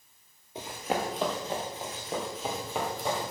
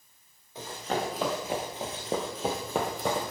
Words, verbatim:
(no speech)